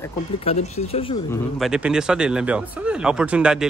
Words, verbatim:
é complicado, ele precisa de ajuda. Uhum. Vai depender só dele, né, Bel? Só dele, a mano. oportunidade dele